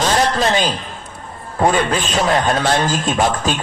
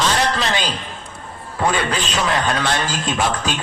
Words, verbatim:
भारत में नहीं पूरे विश्व में हनुमान जी की भक्ति